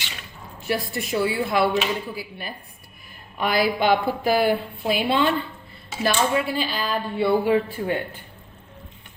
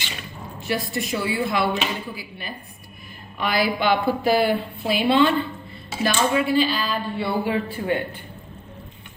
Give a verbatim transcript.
just to show you how we're going to cook it next. I uh, put the flame on. Now we're going to add yogurt to it.